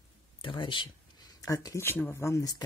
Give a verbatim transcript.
Товарищи, отличного вам настроения.